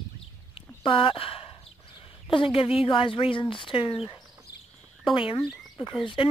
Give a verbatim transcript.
but it doesn't give you guys reasons to bully him, because in